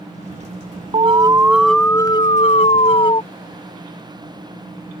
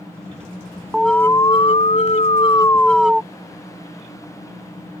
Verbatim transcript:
(no speech)